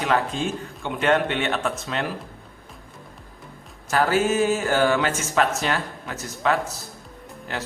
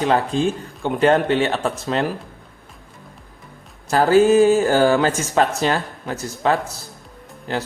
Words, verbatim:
lagi, kemudian pilih attachment, cari uh, magic patch nya magic patch